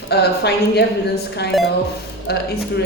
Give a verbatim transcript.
uh, finding evidence kind of uh, inspiration.